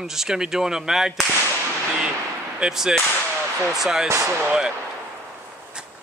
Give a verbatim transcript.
I'm just going to be doing a mag test on the IPSC uh, full-size silhouette.